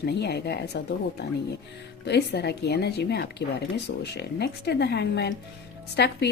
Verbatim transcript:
नहीं आएगा, ऐसा तो होता नहीं है। तो इस तरह की एनर्जी में आपके बारे में सोच है। नेक्स्ट है द हैंगमैन। स्टक